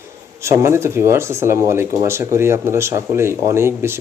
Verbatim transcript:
সম্মানিত ভিউয়ার্স, আসসালামু আলাইকুম। আশা করি আপনারা সকলেই অনেক বেশি